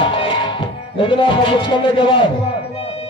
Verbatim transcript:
इतना कुछ करने के बाद